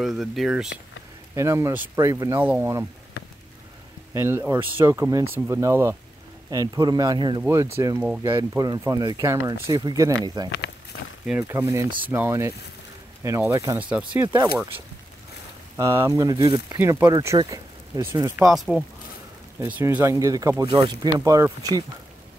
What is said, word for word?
the deers, and I'm going to spray vanilla on them, and or soak them in some vanilla and put them out here in the woods, and we'll go ahead and put them in front of the camera and see if we get anything, you know, coming in, smelling it and all that kind of stuff. See if that works. uh, I'm going to do the peanut butter trick as soon as possible, as soon as I can get a couple of jars of peanut butter for cheap.